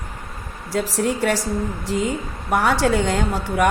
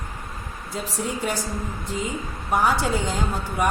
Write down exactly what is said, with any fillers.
जब श्री कृष्ण जी वहाँ चले गए मथुरा